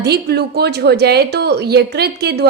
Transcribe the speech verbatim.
अधिक ग्लूकोज हो जाए तो यकृत के द्वारा